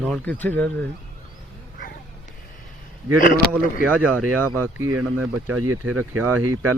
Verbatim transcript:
ਨਾਲ ਕਿੱਥੇ ਰਹਿ ਰਹੇ ਜਿਹੜੇ ਉਹਨਾਂ ਵੱਲੋਂ ਕਿਹਾ ਜਾ ਰਿਹਾ ਬਾਕੀ ਇਹਨਾਂ ਨੇ ਬੱਚਾ ਜੀ ਇੱਥੇ ਰੱਖਿਆ ਸੀ ਪਹਿਲਾਂ